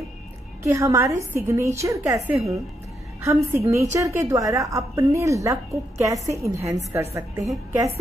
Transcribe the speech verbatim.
कि हमारे सिग्नेचर कैसे हों, हम सिग्नेचर के द्वारा अपने लक को कैसे इनहेंस कर सकते हैं, कैसे